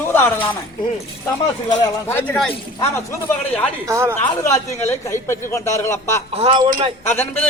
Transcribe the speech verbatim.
சூதாடலாம தமாசுகளை எல்லாம் ஆமா சூது பகடை ஆடி நாலு ராஜ்யங்களை கைப்பற்றி கொண்டார்கள் அப்பா. அதன் பிறகு